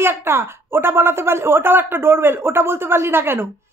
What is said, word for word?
একটা ওটা বলাতে পারলি, ওটাও একটা ডোরবেল, ওটা বলতে পারলি না কেন?